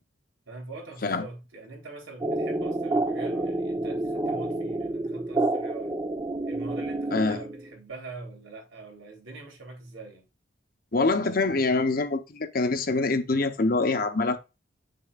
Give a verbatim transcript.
فاهم؟ في وقت فعلا. اختبارات. يعني انت مثلا بتحب اصلا المجال، يعني انت خدت مواد فيه لان انت خدت اصلا اي اي، المواد اللي انت خدتها آه. بتحبها ولا لا، ولا الدنيا ماشيه معاك ازاي يعني؟ والله انت فاهم، يعني انا زي ما قلت لك انا لسه بادئ الدنيا، فاللي هو ايه عمال